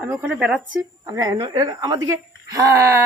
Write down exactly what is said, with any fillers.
আমি ওখানে বেড়াচ্ছি, আমরা আমার দিকে হ্যাঁ